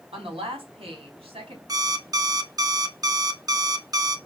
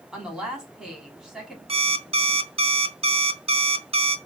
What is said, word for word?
On the last page, second...